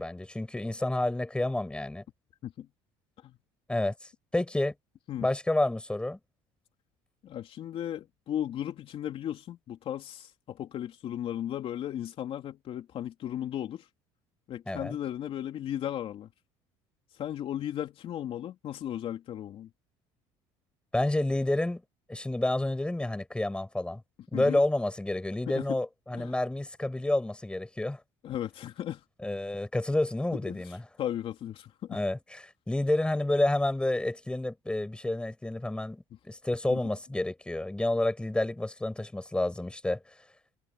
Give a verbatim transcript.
bence. Çünkü insan haline kıyamam yani. Evet. Peki Hı. başka var mı soru? Ya şimdi bu grup içinde biliyorsun bu tarz apokalips durumlarında böyle insanlar hep böyle panik durumunda olur ve Evet. kendilerine böyle bir lider ararlar. Sence o lider kim olmalı? Nasıl özellikler olmalı? Bence liderin e, şimdi ben az önce dedim ya hani kıyamam falan. Hı Böyle hı. olmaması gerekiyor. Liderin o hani mermiyi sıkabiliyor olması gerekiyor. Evet. Ee, katılıyorsun değil mi bu dediğime? Tabii katılıyorum. Evet. Liderin hani böyle hemen böyle etkilenip e, bir şeylerden etkilenip hemen stres Hı hı. olmaması gerekiyor. Genel olarak liderlik vasıflarını taşıması lazım işte.